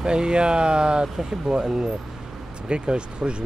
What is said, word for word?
فهي تحب أن تبغي كاش تخرج